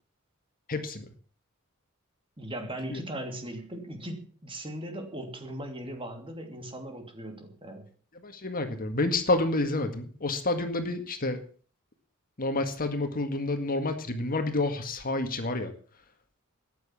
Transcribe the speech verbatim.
Hepsi mi? Ya ben iki tanesine gittim. İkisinde de oturma yeri vardı ve insanlar oturuyordu. Yani. Ya ben şeyi merak ediyorum. Ben hiç stadyumda izlemedim. O stadyumda bir işte normal stadyuma kurulduğunda normal tribün var. Bir de o saha içi var ya.